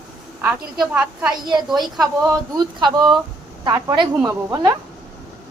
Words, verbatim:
আকিলকে ভাত খাইয়ে দই খাবো, দুধ খাবো, তারপরে ঘুমাবো, বলো?